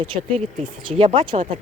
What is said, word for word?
чотири тисячі. Я бачила такі